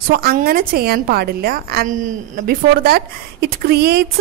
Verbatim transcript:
So, angane cheyan paadilla, and before that, it creates